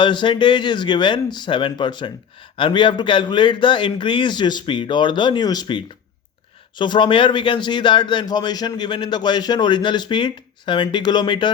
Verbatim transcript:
percentage is given seven percent, and we have to calculate the increased speed or the new speed. So from here we can see that the information given in the question, original speed seventy kilometers.